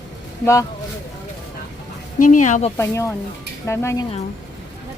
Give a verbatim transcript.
บ่ยังมีเอาบ่ปลาย้อนด้านมายังเอา